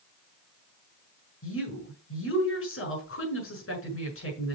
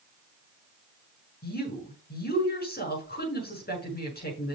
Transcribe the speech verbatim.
You you yourself couldn't have suspected me of taking the